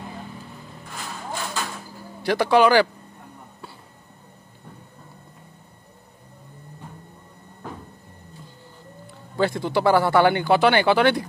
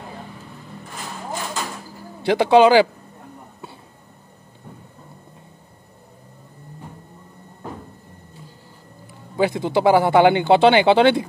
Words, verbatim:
Cek teko rep. Wes ditutup rasa talan iki. Kocone, kocone